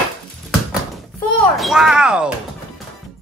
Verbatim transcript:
Four. Wow.